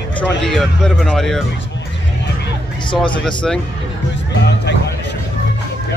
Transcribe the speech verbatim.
Trying to get you a bit of an idea of the size of this thing.